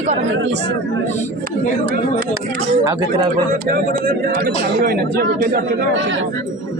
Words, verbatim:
ଆଉ କେତେ